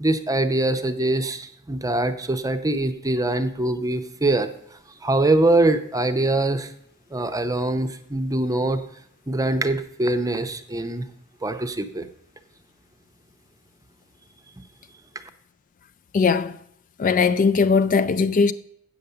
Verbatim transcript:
This idea suggests that society is designed to be fair. However, ideas uh, alone do not grant fairness in participate. Yeah, when I think about the education.